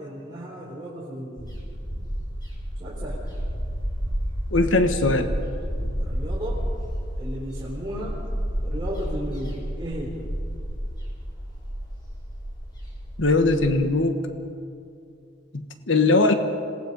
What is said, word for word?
إنها رياضة في سؤال سهل. قول تاني السؤال. الرياضة اللي بيسموها رياضة الملوك إيه هي؟ رياضة الملوك اللي هو